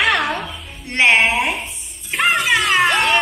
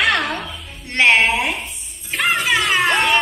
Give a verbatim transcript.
Now, let's